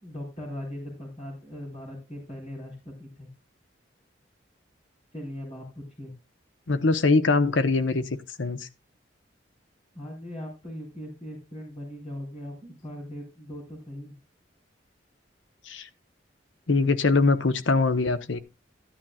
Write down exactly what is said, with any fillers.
Doctor Rajendra Prasad अ, भारत के पहले राष्ट्रपति थे। चलिए अब आप पूछिए। मतलब सही काम कर रही है मेरी सिक्स सेंस। हाँ जी, आप तो यूपीएससी एस्पिरेंट बन ही जाओगे, आप एक बार दे दो तो सही। ठीक है, चलो मैं पूछता हूँ अभी आपसे एक।